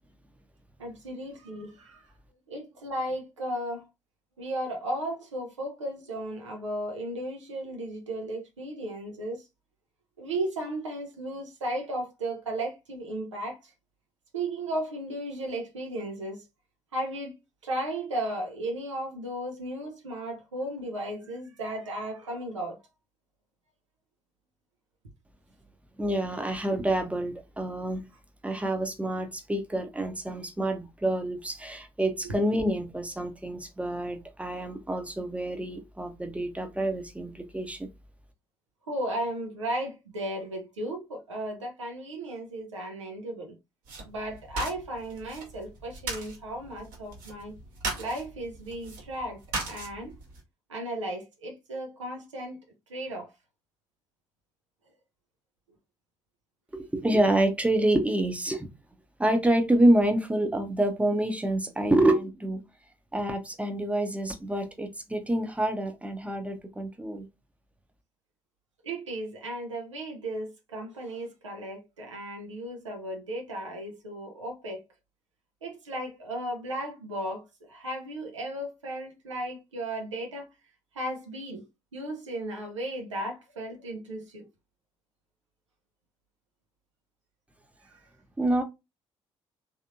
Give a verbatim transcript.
Absolutely. It's like uh, we are all so focused on our individual digital experiences, we sometimes lose sight of the collective impact. Speaking of individual experiences, have you tried uh, any of those new smart home devices that are coming out? Yeah, I have dabbled. Uh, I have a smart speaker and some smart bulbs. It's convenient for some things, but I am also wary of the data privacy implication. Oh, I am right there with you. Uh, the convenience is unendable. But I find myself questioning how much of my life is being tracked and analyzed. It's a constant trade off. Yeah, it really is. I try to be mindful of the permissions I grant to apps and devices, but it's getting harder and harder to control. It is, and the way these companies collect and use our data is so opaque. It's like a black box. Have you ever felt like your data has been used in a way that felt intrusive? Not